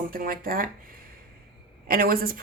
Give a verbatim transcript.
something like that. And it was this